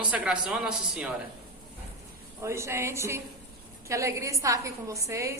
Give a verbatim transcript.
Consagração a Nossa Senhora. Oi, gente. Que alegria estar aqui com vocês.